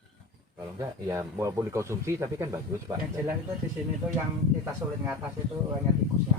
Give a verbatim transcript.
Kalau enggak ya walaupun dikonsumsi tapi kan bagus Pak. Yang jelas itu di sini tuh yang kita sulit ngatas itu hanya tikusnya.